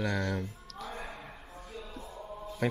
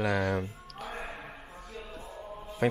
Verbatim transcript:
là